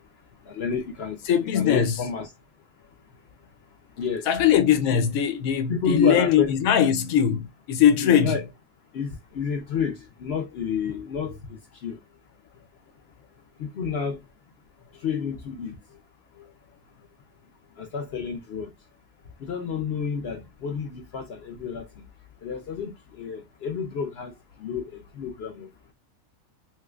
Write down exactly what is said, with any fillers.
and learning you can It's a you can learn to business. become master. It's Yes. actually a business. They they People they who are learn it. actually It's not a skill. It's a yeah, trade. like it's, it's a trade, not a not a skill. People now trade into it and start selling drugs without not knowing that body differs and every other thing. There are certain uh, every drug has kilo a kilogram of